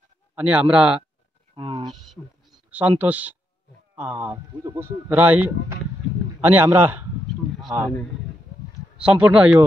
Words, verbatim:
अनि हाम्रा सन्तोष राई अनि हाम्रा सम्पूर्ण यो